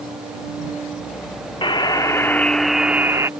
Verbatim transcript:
(no speech)